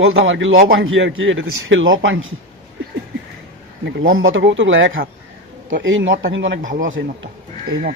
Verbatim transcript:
বলতাম আর কি ল পাঙ্খি আর কি, এটাতে সে ল পাঙ্খি, অনেক লম্বা তো কবুতরগুলো এক হাত। তো এই নটটা কিন্তু অনেক ভালো আছে, এই নটটা এই নট